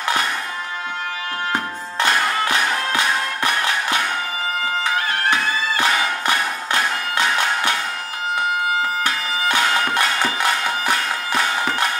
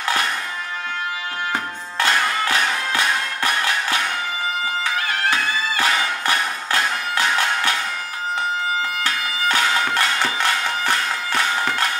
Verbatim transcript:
(no speech)